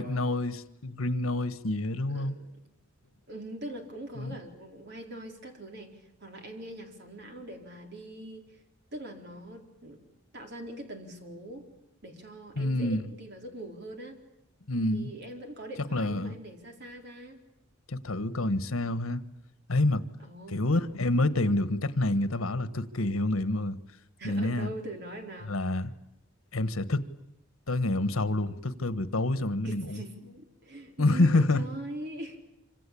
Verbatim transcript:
noise, green noise gì đó đúng không? Ừ, tức là cũng có cả white noise các thứ này, hoặc là em nghe nhạc sóng não để mà đi, tức là nó tạo ra những cái tần số để cho Ừ, em dễ đi vào giấc ngủ hơn á. ừ, Thì em vẫn có điện chắc thoại nhưng mà là em để xa xa ra. chắc thử coi làm sao ha. Ấy mà Ồ. kiểu á, em mới tìm được cách này người ta bảo là cực kỳ hiệu nghiệm mà. Vậy Ở nha, đâu thử nói nào. là em sẽ thức tới ngày hôm sau luôn, thức tới buổi tối xong em mới đi ngủ. Gì vậy trời.